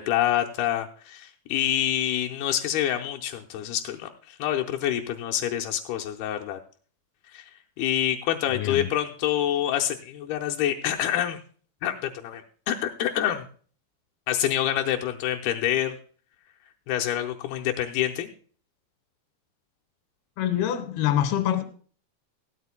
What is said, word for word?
plata y no es que se vea mucho, entonces pues no, no, yo preferí pues no hacer esas cosas, la verdad. Y cuéntame, ¿tú de Bien. pronto has tenido ganas de, perdóname, has tenido ganas de, de pronto de emprender, de hacer algo como independiente? En realidad, la mayor parte